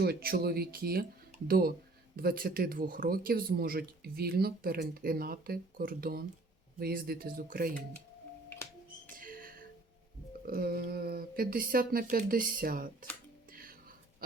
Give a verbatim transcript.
що чоловіки до двадцяти двох років зможуть вільно перетинати кордон, виїздити з України. п'ятдесят на п'ятдесят.